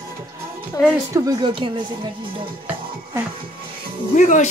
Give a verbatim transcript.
That stupid girl can't listen. We're gonna